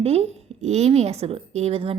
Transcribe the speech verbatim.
ఏమి అసలు ఏ విధమైన